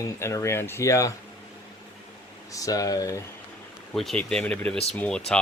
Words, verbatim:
and around here, so we keep them in a bit of a smaller tub.